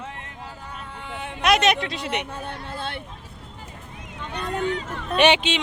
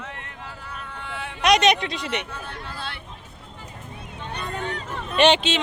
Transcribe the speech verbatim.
এই দে একটু টিস্যু দে। এ কি